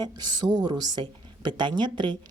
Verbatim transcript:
Соруси. Питання три.